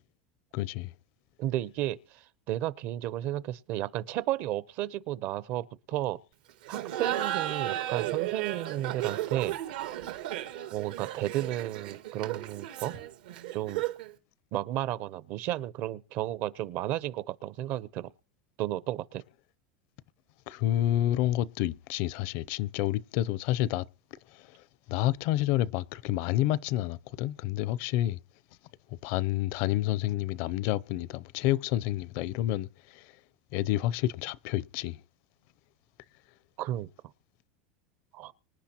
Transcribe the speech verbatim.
그지. 근데 이게 내가 개인적으로 생각했을 때 약간 체벌이 없어지고 나서부터 학생들이 약간 선생님들한테 뭔가 대드는 그런 거? 좀 막말하거나 무시하는 그런 경우가 좀 많아진 것 같다고 생각이 들어. 너는 어떤 것 같아? 그런 것도 있지, 사실. 진짜 우리 때도 사실 나, 나 학창 시절에 막 그렇게 많이 맞지는 않았거든? 근데 확실히 뭐반 담임 선생님이 남자분이다, 뭐 체육 선생님이다, 이러면 애들이 확실히 좀 잡혀 있지. 그러니까.